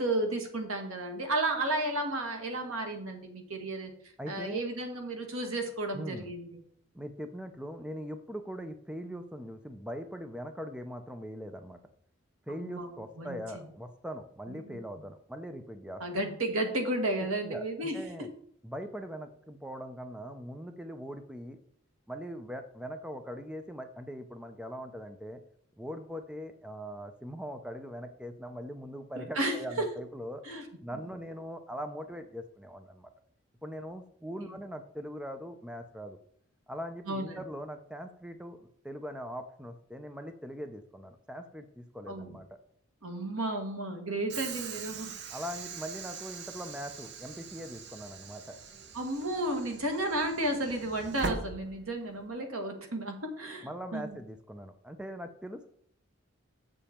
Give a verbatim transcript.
తీసుకుంటాం గదండీ! అలా అలా ఎలా మా ఎలా మారిందండి మీ కెరియర్? అయితే ఆహ్, ఏ విధంగా మీరు చూజ్ జేసుకోవడం హ్మ్. జరిగింది? మీరు చెప్పినట్లు నేను ఎప్పుడు కూడా ఈ ఫెయిల్యూర్స్‌ని జూసి భయపడి వెనకడుగు ఏమాత్రం వేయలేదనమాట. అబ్బా! ఫెయిల్యూర్స్ వస్తాయా? మంచి వస్తాను. మళ్ళీ ఫెయిల్ అవుతాను. మళ్ళీ రిపీట్ ఆ! జేస్తాను. గట్టి గట్టి గుండె గదండీ గట్టిగా మీది. అంటే భయపడి వెనక్కి పోవడం కన్నా ముందుకెళ్ళి ఓడిపోయి మళ్ళీ వె వెనక ఒక అడుగేసి మ అంటే ఇప్పుడు మనకి ఎలా ఉంటదంటే ఓడిపోతే ఆహ్, సింహం ఒక అడుగు వెనక్కేసినా మళ్ళీ ముందుకు పరిగెడతది అన్న టైప్‌లో నన్ను నేను అలా మోటివేట్ చేసుకునేవాడిననమాట. ఇప్పుడు నేను ఓకే. స్కూల్లోనే నాకు తెలుగు రాదు, మ్యాథ్స్ రాదు. అలా అని చెప్పి అవునండి. ఇంటర్‌లో నాకు సాంస్క్రిట్, తెలుగు అనే ఆప్షన్ వస్తే నేను మళ్ళీ తెలుగే తీసుకున్నాను. సాంస్క్రిట్ అవ్ తీసుకోలేదనమాట. అమ్మ! అమ్మ! గ్రేట్ అండి మీరు. అలా అని చెప్పి మళ్ళీ నాకు ఇంటర్‌లో మ్యాథ్స్ ఎంపీసీఏ తీసుకున్నాననమాట. అమ్మో! నిజంగానా అండి? అసలిది వండర్ అసలు. నేను నిజంగా నమ్మలేకపోతున్నా. మళ్ళా హ్మ్. మ్యాథ్సే తీసుకున్నాను. అంటే నాకు తెలుసు